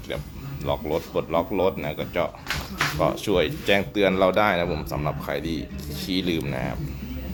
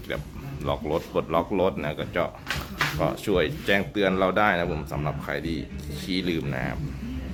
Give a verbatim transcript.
แบบล็อกรถปลดล็อกรถนะก็จะก็ช่วยแจ้งเตือนเราได้นะผมสำหรับใครที่ขี้ลืมนะครับ